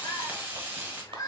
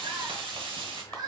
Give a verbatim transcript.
(no speech)